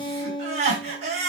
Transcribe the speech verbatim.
(no speech)